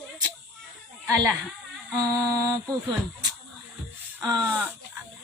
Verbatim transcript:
Alah, uh, pusun. Uh,